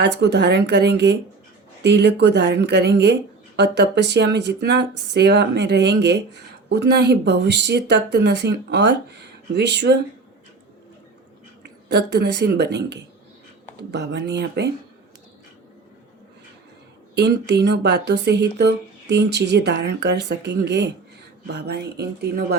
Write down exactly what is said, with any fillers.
राज को धारण करेंगे, तिलक को धारण करेंगे और तपस्या में जितना सेवा में रहेंगे उतना ही भविष्य तख्त नसीन और विश्व तख्त नसीन बनेंगे। तो बाबा ने यहाँ पे इन तीनों बातों से ही तो तीन चीज़ें धारण कर सकेंगे। बाबा ने इन तीनों